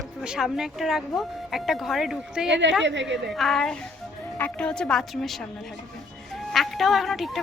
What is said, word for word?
সামনে একটা রাখবো, একটা ঘরে ঢুকতেই একটা, আর একটা হচ্ছে বাথরুমের সামনে থাকবে। একটাও এখনো ঠিকঠাক